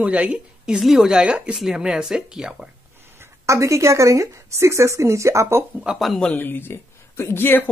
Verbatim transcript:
हो जाएगी, इजिली हो जाएगा, इसलिए हमने ऐसे किया हुआ है। अब देखिए क्या करेंगे, सिक्स एक्स के नीचे आप अपन वन ले लीजिए, तो ये